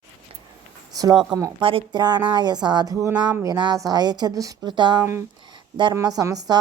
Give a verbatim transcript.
శ్లోకము. పరిత్రాణాయ సాధూనాం వినాశాయ చ దుష్కృతాం ధర్మ సంస్థా